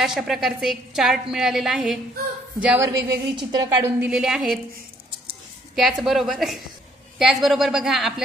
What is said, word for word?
अशा प्रकारचे एक चार्ट मिळालेला आहे ज्यावर वेगवेगळी चित्र काढून दिलेले आहेत. त्याचबरोबर त्याचबरोबर बघा आपल्या